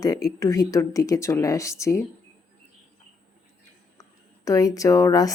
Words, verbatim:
একটু ভিতর দিকে চলে আসছি। তো এই তো রাস্তা